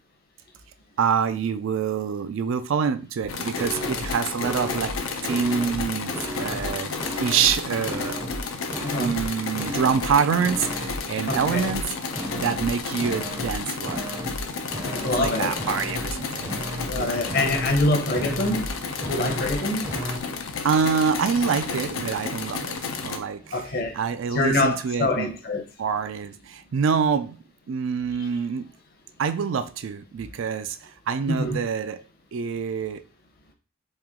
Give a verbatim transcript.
uh, you will you will fall into it because it has a lot of like teen uh, ish uh, um, drum patterns and Okay. elements that make you dance like Love like it. a party or something. Love it. And, and you love reggaeton? You like reggaeton? Uh, I like it, but I don't love it. Like Okay. I, I So you're listen not to it so with into it. parties. No, mm, I would love to because I know Mm-hmm. that it,